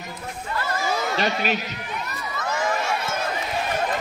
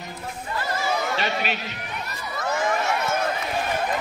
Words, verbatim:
That's me.